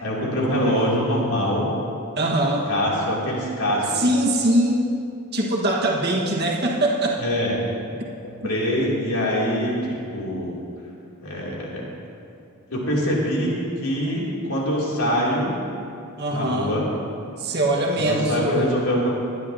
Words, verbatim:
Aí eu comprei um relógio normal, Aham. Cássio, aqueles Cássio. Sim, sim. Tipo data bank, né? É, comprei e aí, tipo, é, eu percebi que quando eu saio na Aham. rua, Você olha quando eu menos saio para hoje. resolver alguma